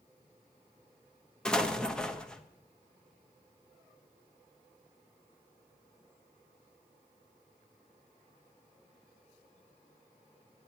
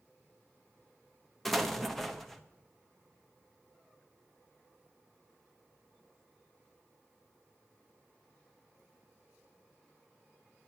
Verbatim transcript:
(no speech)